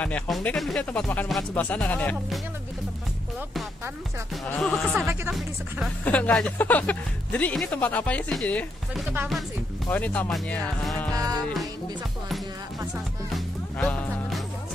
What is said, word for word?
Ya, Hongdae kan bisa tempat makan-makan sebelah sana kan ya? Oh, Hongdae-nya lebih ke tempat klub, makan, silakan ah. ke sana kita pergi sekarang. Enggak aja. Jadi ini tempat apanya sih jadi? Lebih ke taman sih. Oh ini tamannya. Ya, mereka ah, main jadi... biasa keluarga, pasang. Ah.